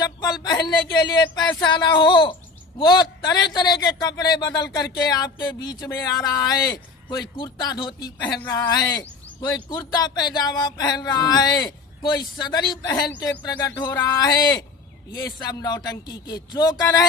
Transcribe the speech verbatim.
चप्पल पहनने के लिए पैसा ना हो, वो तरह तरह के कपड़े बदल करके आपके बीच में आ रहा है। कोई कुर्ता धोती पहन रहा है, कोई कुर्ता पैजामा पहन रहा है, कोई सदरी पहन के प्रकट हो रहा है। ये सब नौटंकी के जोकर है।